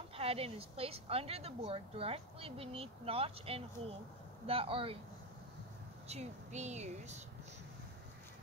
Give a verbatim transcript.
pad in is placed under the board directly beneath notch and hole that are to be used.